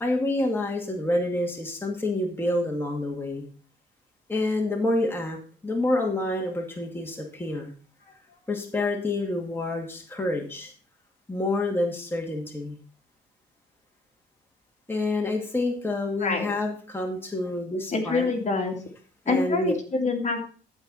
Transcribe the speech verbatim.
I realize that readiness is something you build along the way. And the more you act, the more aligned opportunities appear. Prosperity rewards courage more than certainty. And I think uh, we Right. have come to this It part, really does. And and we, courage doesn't have